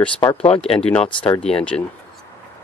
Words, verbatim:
your spark plug and do not start the engine.